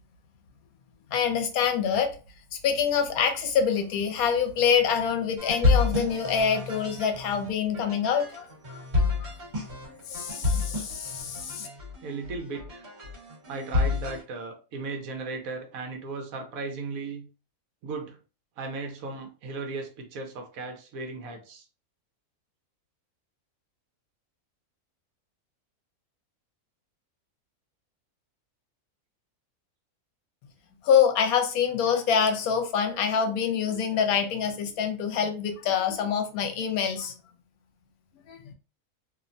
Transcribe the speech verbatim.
I understand that. Speaking of accessibility, have you played around with any of the new A I tools that have been coming out? A little bit. I tried that uh, image generator and it was surprisingly good. I made some hilarious pictures of cats wearing hats. Oh, I have seen those. They are so fun. I have been using the writing assistant to help with uh, some of my emails.